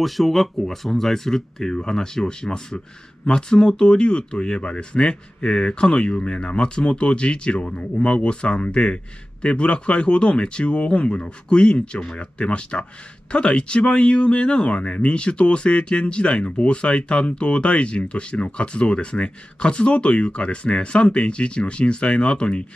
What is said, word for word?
小学校が存在するっていう話をします。松本龍といえばですね、えー、かの有名な松本治一郎のお孫さんで、で、部落解放同盟中央本部の副委員長もやってました。ただ一番有名なのはね、民主党政権時代の防災担当大臣としての活動ですね。活動というかですね、さんてんいちいちの震災の後に